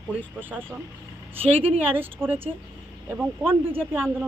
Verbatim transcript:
police প্রশাসন সেই দিনই অ্যারেস্ট করেছে এবং কোন বিজেপি আন্দোলন